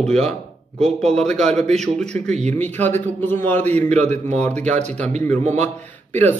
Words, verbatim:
oldu ya. Gold ballarda galiba beş oldu çünkü yirmi iki adet topumuzun vardı, yirmi bir adet mi vardı gerçekten bilmiyorum ama biraz